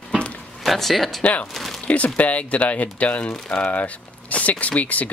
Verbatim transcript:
That's it. Now, here's a bag that I had done uh, six weeks ago.